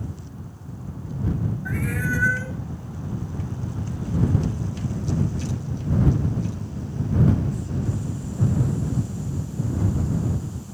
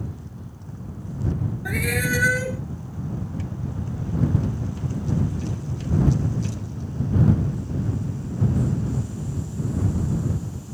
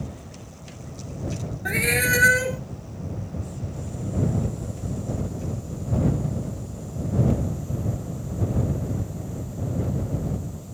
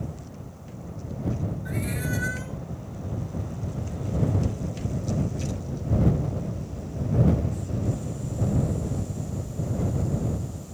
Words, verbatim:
(no speech)